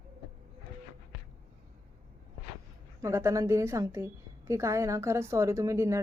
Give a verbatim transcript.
मग आता नंदिनी सांगते की काय आहे ना, खरंच सॉरी, तुम्ही डिनर